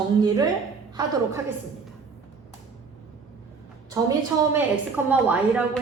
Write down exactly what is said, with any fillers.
정리를 하도록 하겠습니다. 점이 처음에 x, y라고